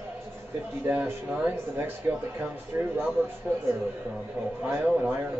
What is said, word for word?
fifty dash nine is the next scout that comes through. Robert Spitler from Ohio, an Iron